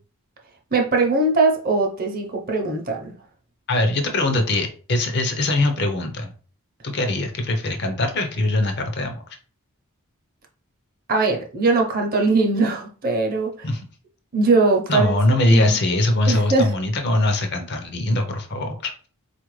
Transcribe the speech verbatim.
¿Me preguntas o te sigo preguntando? A ver, yo te pregunto a ti, es, es- esa misma pregunta. ¿Tú qué harías? ¿Qué prefieres, cantarle o escribirle una carta de amor? A ver, yo no canto lindo, pero yo para No, no me digas escribir. eso con esa voz tan bonita, ¿cómo no vas a cantar lindo, por favor?